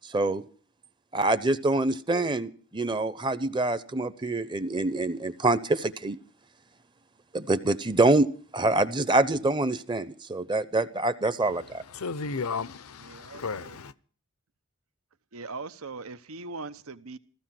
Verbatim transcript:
So I just don't understand, you know, how you guys come up here and and, and, and pontificate, but but you don't. I I just I just don't understand it. So that that I, that's all I got. To the um, go ahead. Yeah. Also, if he wants to be